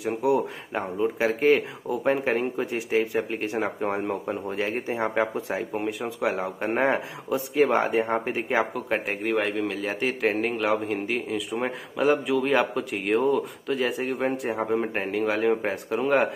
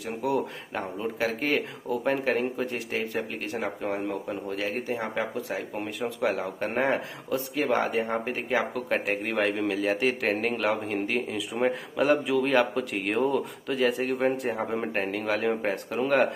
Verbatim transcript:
को डाउनलोड करके ओपन करेंगे, कुछ इस टाइप से एप्लीकेशन आपके मोबाइल में ओपन हो जाएगी। तो यहाँ पे आपको सारी परमिशंस को अलाउ करना है। उसके बाद यहाँ पे देखिए आपको कैटेगरी वाइज भी मिल जाती है, ट्रेंडिंग, लव, हिंदी, इंस्ट्रूमेंट, मतलब जो भी आपको चाहिए हो। तो जैसे कि फ्रेंड्स यहाँ पे मैं ट्रेंडिंग वाले में प्रेस करूंगा